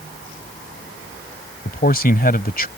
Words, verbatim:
The porcine head of the tree